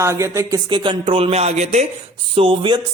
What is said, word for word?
आ गए थे, किसके कंट्रोल में आ गए थे, सोवियत